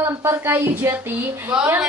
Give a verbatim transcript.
lempar kayu jati. Boleh. Yang